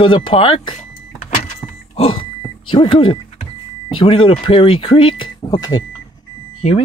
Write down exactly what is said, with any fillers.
Go to the park? Oh, you want to go to, you want to go to Prairie Creek? Okay.